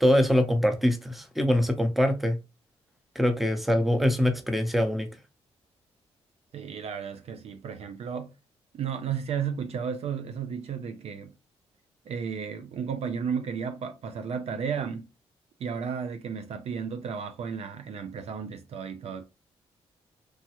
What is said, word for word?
todo eso lo compartiste. Y bueno, se comparte. Creo que es algo, es una experiencia única. Sí, la verdad es que sí. Por ejemplo, no, no sé si has escuchado esos, esos dichos de que eh, un compañero no me quería pa- pasar la tarea y ahora de que me está pidiendo trabajo en la, en la empresa donde estoy y todo.